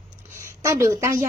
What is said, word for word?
Ta được ta